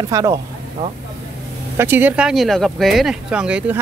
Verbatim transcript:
pha đỏ đó. Các chi tiết khác như là gập ghế này, choàng ghế thứ hai.